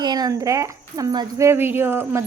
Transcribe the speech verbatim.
ಏನಂದರೆ ನಮ್ಮ ಮದುವೆ ವಿಡಿಯೋ ಮದ್